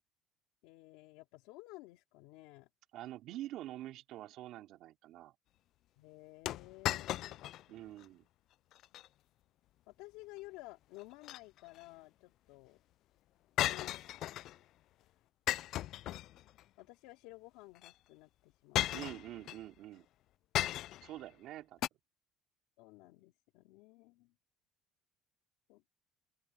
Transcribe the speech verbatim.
ええ、やっぱそうなんですかね。あの、ビールを飲む人はそうなんじゃないかな。へえ。うん。私が夜は飲まないから、ちょっと、私は白ご飯が欲しくなってしまう。うんうんうんうん。そうだよね、多分。そうなんですよね。